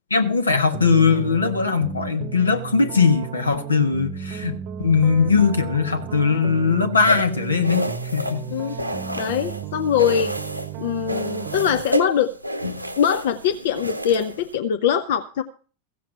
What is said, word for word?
Em cũng phải học từ lớp vỡ lòng, gọi cái lớp không biết gì, phải học từ như kiểu học từ lớp ba trở lên đấy. Ừ. Đấy, xong rồi ừm, tức là sẽ bớt được bớt và tiết kiệm được tiền, tiết kiệm được lớp học cho